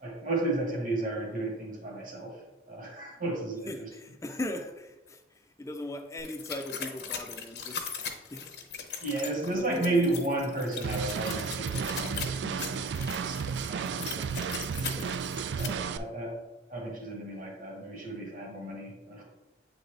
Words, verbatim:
like most of these activities are doing things by myself, uh, which is interesting. He doesn't want any type of people bothering him. Just... yeah, it's just like maybe one person out there. I don't think she's into me like that. Maybe she would be have more money.